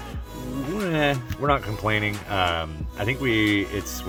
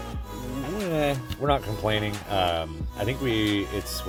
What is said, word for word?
eh, we're not complaining. Um, I think we it's